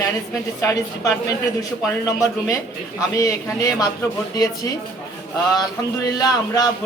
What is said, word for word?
Management studies ডিপার্টমেন্টের দুশো পনেরো নম্বর রুমে আমি এখানে মাত্র ভোট দিয়েছি। আলহামদুলিল্লাহ আমরা